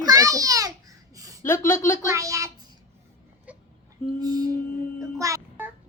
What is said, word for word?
Quiet. Look, look, look, look. Quiet. Mm. Quiet.